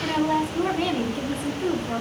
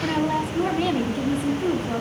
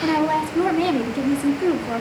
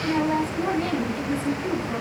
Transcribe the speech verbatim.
And I will ask more Mammy to give me some food for